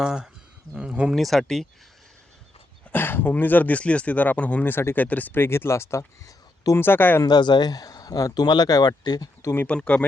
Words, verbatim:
हुमणीसाठी हुमणी जर दिसली असती तर आपण हुमणीसाठी काहीतरी स्प्रे घेतला असता. तुमचा काय अंदाज आहे, तुम्हाला काय वाटते, तुम्ही पण कमेंट